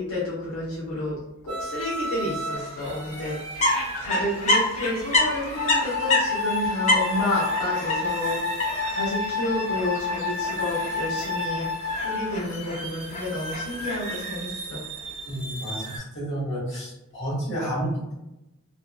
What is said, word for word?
때도 그런 식으로 꼭 쓰레기들이 있었어. 근데 다들 그렇게 생활을 했는데도 지금 다 엄마 아빠 돼서 자식 키우고 자기 직업 열심히 하게 되는 거 보면 그게 너무 신기하고 재밌어. 음, 맞아. 그때 보면 버티에 아무도